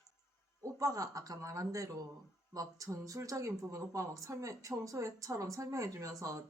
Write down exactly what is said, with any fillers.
오빠가 아까 말한 대로 막 전술적인 부분 오빠가 막 설명, 평소에처럼 설명해주면서